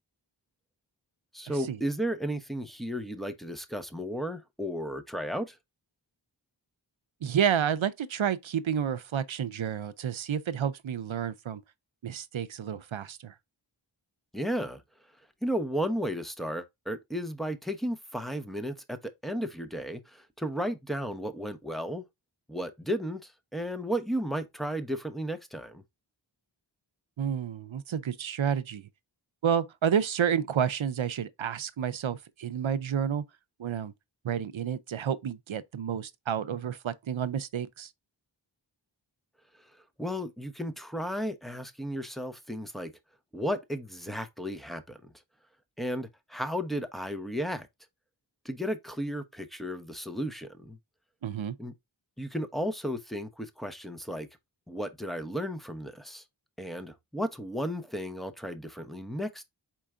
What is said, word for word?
I So, see. is there anything here you'd like to discuss more or try out? Yeah, I'd like to try keeping a reflection journal to see if it helps me learn from mistakes a little faster. Yeah. You know, one way to start is by taking five minutes at the end of your day to write down what went well, what didn't, and what you might try differently next time. Hmm, that's a good strategy. Well, are there certain questions I should ask myself in my journal when I'm writing in it to help me get the most out of reflecting on mistakes? Well, you can try asking yourself things like, what exactly happened? And how did I react? To get a clear picture of the solution. Mm-hmm. And you can also think with questions like, what did I learn from this? And what's one thing I'll try differently next?